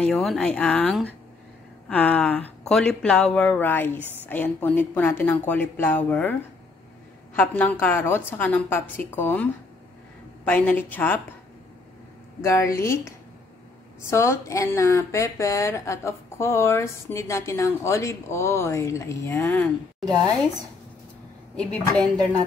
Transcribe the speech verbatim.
Ngayon ay ang uh, cauliflower rice. Ayan po, need po natin ang cauliflower, half ng carrot, saka ng capsicum, finely chop, garlic, salt and uh, pepper, at of course, need natin ang olive oil. Ayan. Guys, i-blender natin